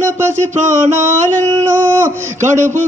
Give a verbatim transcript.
పసి ప్రాణాలలో కడుపు